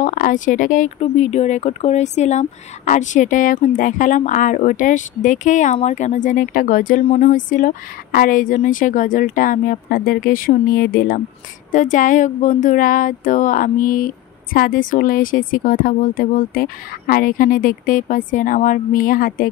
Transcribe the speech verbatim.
আর সেটাকে একটু video record করেছিলাম আর সেটাই এখন দেখালাম। আর ওটা দেখেই আমার কেন জানি একটা গজল মনে হচ্ছিল আর এই জন্য সে গজলটা আমি আপনাদেরকে শুনিয়ে দিলাম। তো যাই হোক বন্ধুরা, তো আমি ছাদে চলে এসেছি কথা বলতে বলতে। আর এখানে দেখতেই পাচ্ছেন আমার মেয়ে হাতে